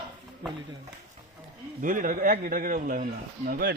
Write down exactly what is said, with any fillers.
দুই লিটার এক লিটার করে বললাম না